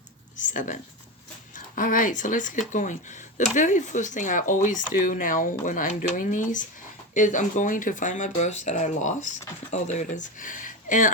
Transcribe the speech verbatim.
seven. All right, so let's get going. The very first thing I always do now when I'm doing these is I'm going to find my brush that I lost. Oh, there it is. And